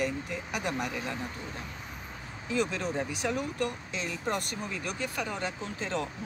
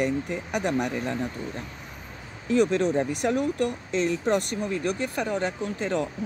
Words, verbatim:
ad amare la natura. Io per ora vi saluto e il prossimo video che farò racconterò